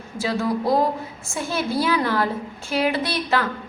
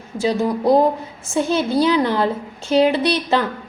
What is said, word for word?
ਜਦੋਂ ਉਹ ਸਹੇਲੀਆਂ ਨਾਲ ਖੇਡਦੀ ਤਾਂ